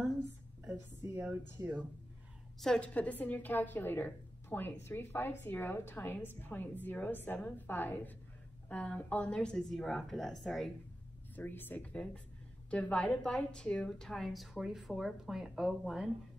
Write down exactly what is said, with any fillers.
of C O two. So to put this in your calculator, zero point three five zero times zero point zero seven five, um, oh, and there's a zero after that, sorry, three sig figs, divided by two times forty-four point zero one,